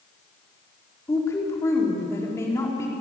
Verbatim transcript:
Who can prove that it may not be